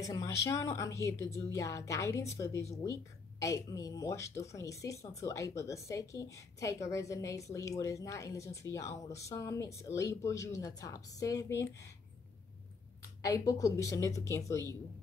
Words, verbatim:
To my channel, I'm here to do y'all guidance for this week. I mean March the twenty-sixth until April the second. Take what resonates, leave what is not, and listen to your own assignments. Libras, you in the top seven. April could be significant for you.